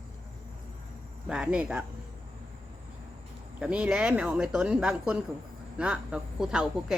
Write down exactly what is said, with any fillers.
บาทนี่ครับจะมีแล้วไม่ออกไม่ต้นบางคนเนาะกับผู้เฒ่าผู้แก่